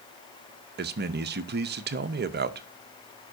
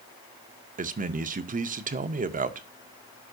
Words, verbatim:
As many as you please to tell me about.